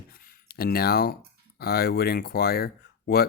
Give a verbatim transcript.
And now I would inquire, what